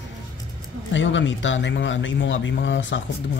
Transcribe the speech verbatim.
Ayaw gamitan, ay mga ano imo nga mga sakop mga